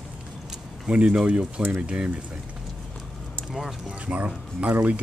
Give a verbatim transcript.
When do you know you'll play in a game, you think? Tomorrow. Tomorrow? Tomorrow? Minor league game?